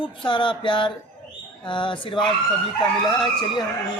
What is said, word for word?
खूब सारा प्यार आशीर्वाद पब्लिक का मिला है। चलिए हम